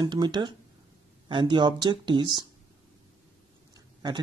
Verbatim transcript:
centimeter, and the object is